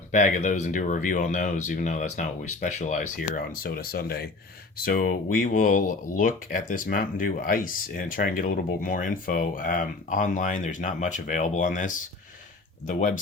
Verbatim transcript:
bag of those and do a review on those, even though that's not what we specialize here on Soda Sunday. So we will look at this Mountain Dew Ice and try and get a little bit more info. Um, online, there's not much available on this. The website